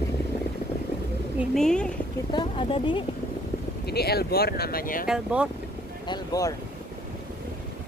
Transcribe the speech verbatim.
Ini kita ada di ini Elborn namanya. Elborn. Elborn.